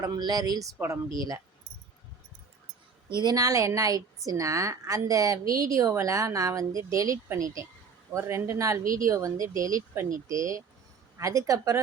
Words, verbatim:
போட முடியல, ரீல்ஸ் போட முடியல. இதனால் என்ன ஆயிடுச்சுன்னா அந்த வீடியோவெல்லாம் நான் வந்து டெலீட் பண்ணிட்டேன். ஒரு ரெண்டு நாள் வீடியோ வந்து டெலீட் பண்ணிவிட்டு அதுக்கப்புறம்